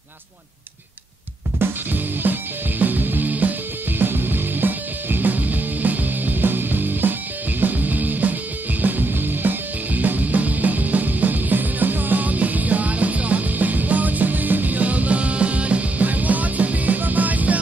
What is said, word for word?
Last one.